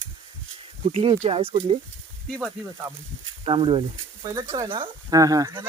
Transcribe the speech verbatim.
कुठली याची आईस कुठली ती बा ती तांबडी तांबडीवाली पहिलेच आहे ना. हा हा